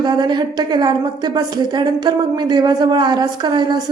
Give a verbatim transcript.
दादाने हट्ट केला आणि मग ते बसले. त्यानंतर मग मी देवाजवळ आरास करायला